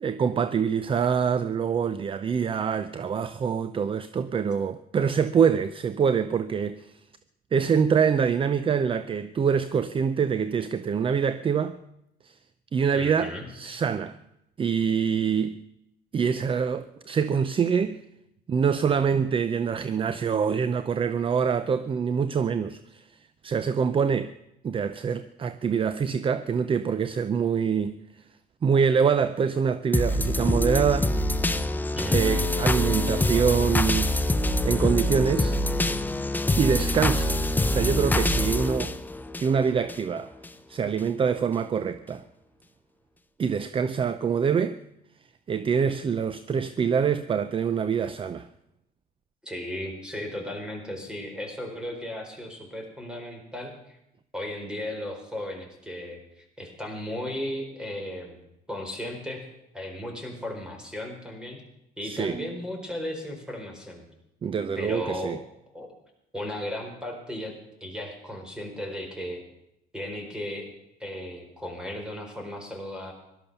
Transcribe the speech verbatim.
eh, compatibilizar luego el día a día, el trabajo, todo esto, pero, pero se puede, se puede, porque es entrar en la dinámica en la que tú eres consciente de que tienes que tener una vida activa y una vida uh-huh. sana. Y, y eso se consigue no solamente yendo al gimnasio o yendo a correr una hora, todo, ni mucho menos. O sea, se compone de hacer actividad física, que no tiene por qué ser muy, muy elevada, puede ser una actividad física moderada, eh, alimentación en condiciones y descanso. O sea, yo creo que si uno tiene una vida activa, se alimenta de forma correcta y descansa como debe, eh, tienes los tres pilares para tener una vida sana. Sí, sí, totalmente, sí. Eso creo que ha sido súper fundamental hoy en día en los jóvenes, que están muy eh, conscientes, hay mucha información también y sí. también mucha desinformación. Desde Pero luego que sí. Una gran parte ya, ya es consciente de que tiene que eh, comer de una forma saludable,